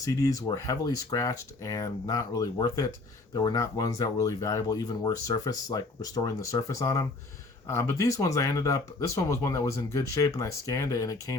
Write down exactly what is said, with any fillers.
C Ds were heavily scratched and not really worth it. There were not ones that were really valuable, even worse surface, like restoring the surface on them. Uh, but these ones I ended up, this one was one that was in good shape, and I scanned it and it came